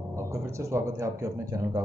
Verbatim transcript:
आपका फिर से स्वागत है आपके अपने चैनल का